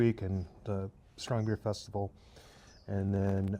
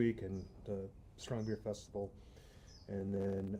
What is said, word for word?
week and the Strong Beer Festival. And then